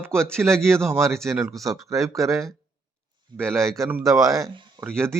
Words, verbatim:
आपको अच्छी लगी है तो हमारे चैनल को सब्सक्राइब करें, बेल आइकन दबाएं और यदि